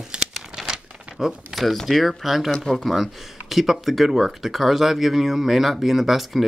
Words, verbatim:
Oh, it says, Dear Primetime Pokemon, keep up the good work. The cards I've given you may not be in the best condition.